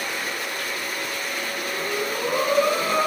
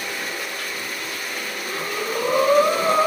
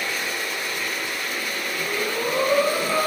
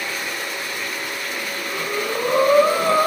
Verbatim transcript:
(no speech)